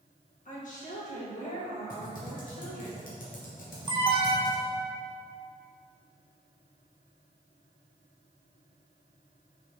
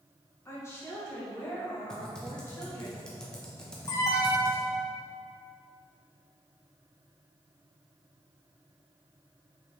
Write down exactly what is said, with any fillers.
Our children, where are our four children?